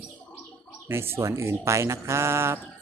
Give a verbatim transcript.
ในส่วนอื่นไปนะครับ